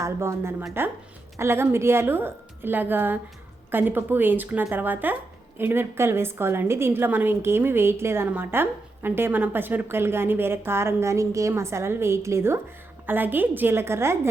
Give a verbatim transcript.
చాలా బాగుందనమాట. అలాగా మిరియాలు ఇలాగా కందిపప్పు వేయించుకున్న తర్వాత ఎండుమిరపకాయలు వేసుకోవాలండి. దీంట్లో మనం ఇంకేమీ వేయట్లేదు అనమాట. అంటే మనం పచ్చిమిరపకాయలు కానీ వేరే కారం కానీ ఇంకేం మసాలాలు వేయట్లేదు. అలాగే జీలకర్ర